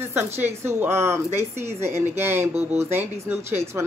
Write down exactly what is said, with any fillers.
Some chicks who um they season in the game, boo boos. Ain't these new chicks from